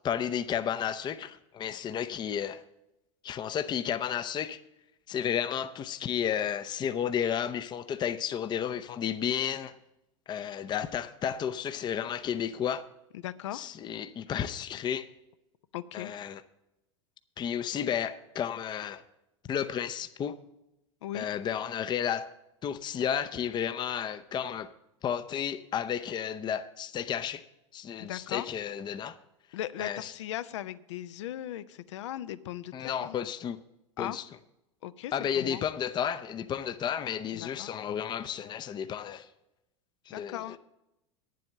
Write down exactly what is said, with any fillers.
parler des cabanes à sucre, mais c'est là qu'ils euh, qu'ils font ça. Puis les cabanes à sucre, c'est vraiment tout ce qui est euh, sirop d'érable. Ils font tout avec du sirop d'érable. Ils font des beans, euh, de la tarte, tarte au sucre, c'est vraiment québécois. D'accord. C'est hyper sucré. OK. Euh, puis aussi, ben, comme euh, plats principaux, oui. euh, ben, on aurait la tourtière qui est vraiment euh, comme un pâté avec euh, de la steak haché, du, du steak euh, dedans. Le, la euh, tortilla, c'est avec des œufs, et cetera, des pommes de terre? Non, pas du tout. Pas ah. du tout. Okay, ah, ben, il y a des pommes de terre, il y a des pommes de terre, mais les œufs sont vraiment optionnels, ça dépend de... de D'accord. De,